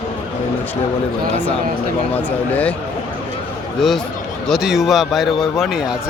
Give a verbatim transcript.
आइनक्सले पनि भइरहेछ हाम्रो नेपालमा चाहिँ अहिले जो जति युवा बाहिर गए पनि यहाँ चाहिँ